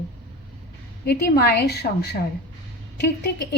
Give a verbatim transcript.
এটি মায়ের সংসার। ঠিক ঠিক